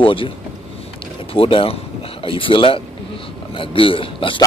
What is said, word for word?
Towards you and pull down. How you feel that? Mm-hmm. Not good. Now stop.